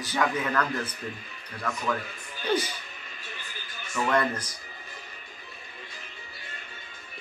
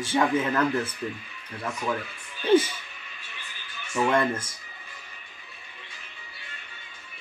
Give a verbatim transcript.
Xavi Hernandez spin, as I call it. Ish. Awareness.